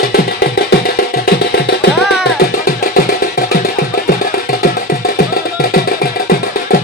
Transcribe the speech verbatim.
(no speech)